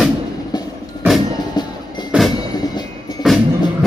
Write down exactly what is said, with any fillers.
(no speech)